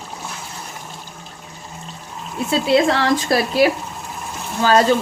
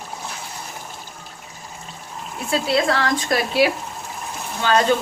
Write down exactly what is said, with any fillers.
इसे तेज़ आंच करके हमारा जो